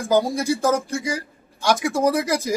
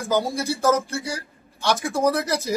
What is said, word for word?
বামুনগাছির তরফ থেকে আজকে তোমাদের কাছে